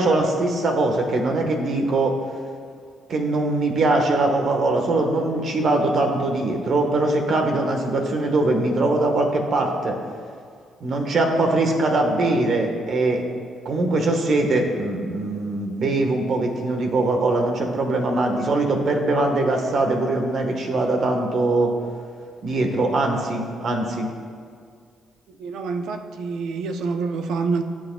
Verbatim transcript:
faccio la stessa cosa, che non è che dico che non mi piace la Coca-Cola, solo non ci vado tanto dietro, però se capita una situazione dove mi trovo da qualche parte, non c'è acqua fresca da bere e comunque c'ho sete, bevo un pochettino di Coca-Cola, non c'è problema, ma di solito per bevande gassate pure non è che ci vada tanto dietro, anzi, anzi. No, ma infatti io sono proprio fan